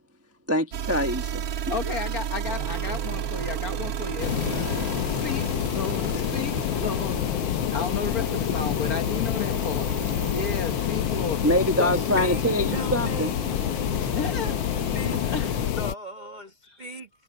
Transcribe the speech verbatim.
Thank you, Taisha. Okay, I got, I got, I got one for you. I got one for you. Speak, Lord, speak, Lord. I don't know the rest of the song, but I do know that part. Yeah, speak, Lord. Maybe God's trying to tell you something. Lord, speak,